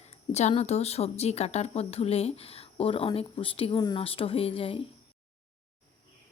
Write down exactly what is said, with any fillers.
জানো তো সবজি কাটার পর ধুলে ওর অনেক পুষ্টিগুণ নষ্ট হয়ে যায়।